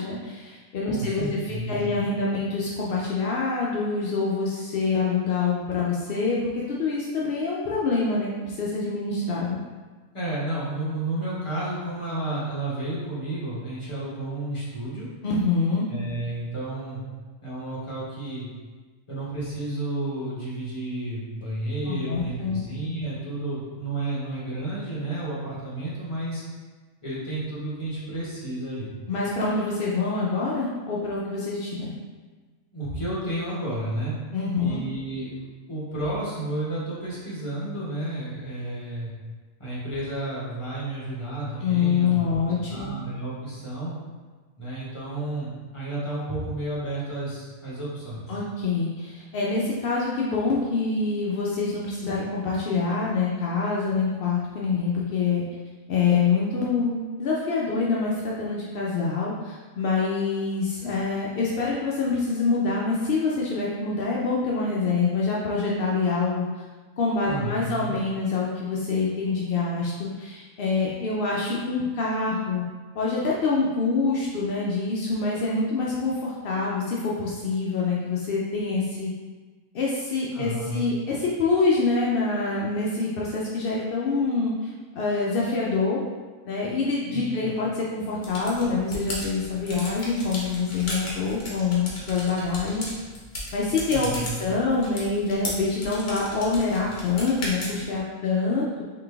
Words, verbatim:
Eu não sei, você fica em arrendamentos compartilhados ou você aluga algo para você? Porque tudo isso também é um problema, né, que precisa ser administrado. É, não, no no meu caso, como ela ela veio comigo, a gente alugou um estúdio, Uhum. eh, então é um local que eu não preciso dividir banheiro, nem Nossa. cozinha, é tudo não é não é grande, né, o apartamento, mas ele tem tudo o que a gente precisa ali. Mas para onde vocês vão agora ou para onde vocês tinham? O que eu tenho agora, né. Uhum. E o próximo eu ainda estou pesquisando, né, eh, a empresa vai me ajudar também a Hum, mostrar a ótimo. melhor opção, né, então ainda está um pouco meio aberto as as opções. Ok. É, nesse caso, que bom que vocês não precisaram compartilhar, né, casa nem quarto com ninguém, porque é muito desafiador, ainda mais se tratando de casal. Mas, eh, eu espero que você não precise mudar, mas se você tiver que mudar, é bom ter uma reserva, já projetar ali algo com base mais Uhum. ou menos ao que você tem de gasto. Eh, eu acho um carro pode até ter um custo, né, disso, mas é muito mais confortável, se for possível, né, que você tenha esse esse Aham. esse esse plus, né, na nesse processo que já é tão, hã, desafiador, né, ir de de trem Uhum. pode ser confortável, né, você já fez essa viagem, como você contou, com suas bagagens, mas se tem a Sim. opção, né, e de repente não vá onerar tanto, né, custear tanto,